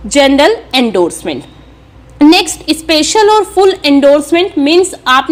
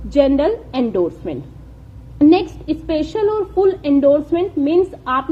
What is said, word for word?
General endorsement. Next, special और full endorsement means आप